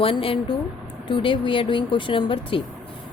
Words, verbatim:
one and two. Today we are doing question number three.